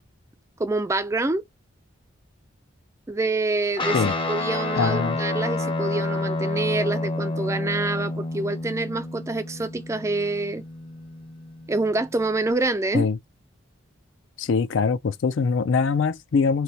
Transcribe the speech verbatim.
como un background de, de si podía o no adoptarlas y si podía o no mantenerlas, de cuánto ganaba, porque igual tener mascotas exóticas es, es un gasto más o menos grande, ¿eh? Sí, sí, claro, costoso, no, nada más, digamos,